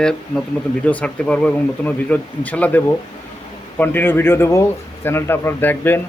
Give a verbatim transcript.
নতুন নতুন ভিডিও ছাড়তে পারবো এবং নতুন ভিডিও ইনশাল্লাহ দেবো, কন্টিনিউ ভিডিও দেবো। চ্যানেলটা আপনারা দেখবেন।